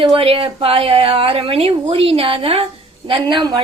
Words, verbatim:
ஒரு ஆறு மணி ஊறினாதான் நல்லா